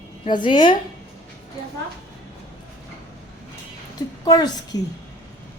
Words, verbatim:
রাজি তুই করস কি?